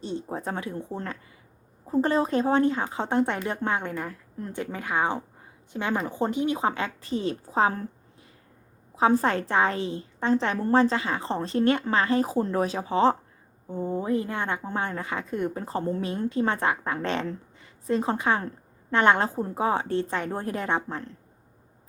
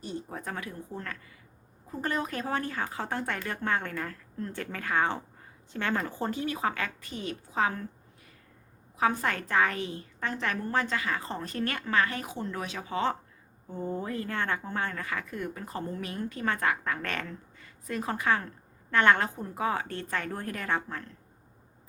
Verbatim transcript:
อีกกว่าจะมาถึงคุณอะคุณก็เลยโอเคเพราะว่านี่ค่ะเขาตั้งใจเลือกมากเลยนะอืมเจ็ดไม้เท้าใช่ไหมเหมือนคนที่มีความแอคทีฟความความใส่ใจตั้งใจมุ่งมั่นจะหาของชิ้นเนี้ยมาให้คุณโดยเฉพาะโอ้ยน่ารักมากๆเลยนะคะคือเป็นของมุ้งมิ้งที่มาจากต่างแดนซึ่งค่อนข้างน่ารักแล้วคุณก็ดีใจด้วยที่ได้รับมัน